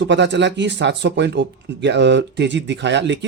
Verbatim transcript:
तो पता चला कि सात सौ पॉइंट तेजी दिखाया, लेकिन